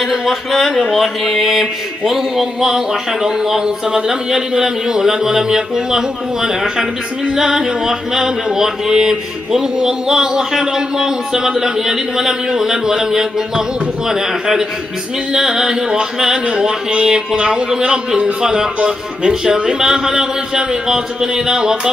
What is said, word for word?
الرحمن الرحيم قل هو الله أحد الله الصمد لم يلد ولم يولد ولم يكن له كفوا أحد بسم الله الرحمن الرحيم قل هو الله أحد الله الصمد لم يلد ولم يولد ولم يكن له كفوا أحد بسم الله الرحمن الرحيم قل أعوذ برب الفلق من شر ما خلق من شر غاسق إذا وقب